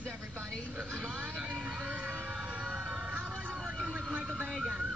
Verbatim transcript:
Everybody, live and in person. How was it working with Michael Bay again?